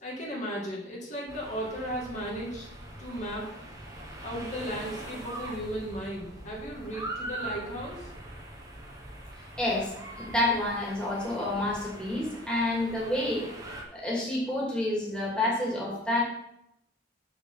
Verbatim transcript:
I can imagine. It's like the author has managed to map out the landscape of the human mind. Have you read to the lighthouse? Yes, that one is also a masterpiece, and the way uh, she portrays the passage of that